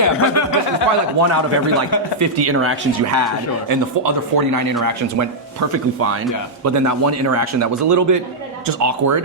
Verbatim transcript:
Yeah, but it's probably like one out of every like fifty interactions you had, sure. and the fo other forty-nine interactions went perfectly fine. Yeah. But then that one interaction that was a little bit just awkward.